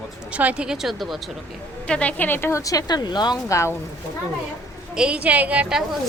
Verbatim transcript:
ছয় থেকে চোদ্দ বছর। ওকে, এটা দেখেন, এটা হচ্ছে একটা লং গাউন। এই জায়গাটা হচ্ছে